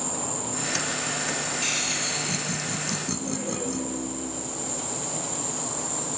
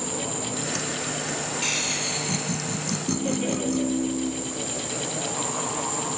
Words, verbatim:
(no speech)